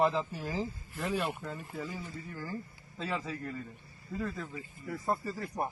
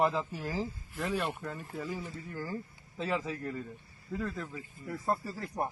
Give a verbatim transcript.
આદતની વેણી વહેલી આવશે અને પહેલી અને બીજી વેણી તૈયાર થઈ ગયેલી છે. બીજું રીતે ફક્ત તેત્રીસમાં